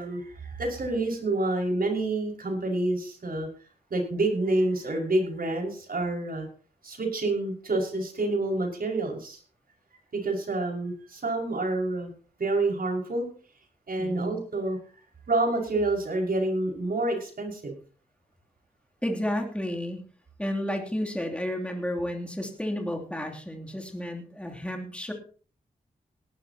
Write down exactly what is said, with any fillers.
That's the reason why many companies, uh, like big names or big brands, are uh, switching to sustainable materials because um, some are uh, very harmful, and also raw materials are getting more expensive. Exactly. And like you said, I remember when sustainable fashion just meant a hemp shirt